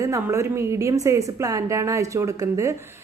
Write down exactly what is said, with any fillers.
നമ്മളൊരു medium size പ്ലാന്റാണ് അയച്ചു കൊടുക്കുന്നത്.